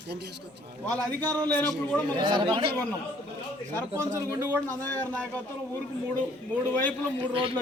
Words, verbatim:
వాళ్ళ అధికారం లేనప్పుడు కూడా మనం సర్పంచులు కొన్నాం. సర్పంచులు గుండి కూడా నందయ్య గారి నాయకత్వంలో ఊరికి మూడు మూడు వైపులు మూడు రోడ్లు